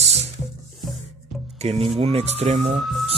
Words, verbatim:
Que ningún extremo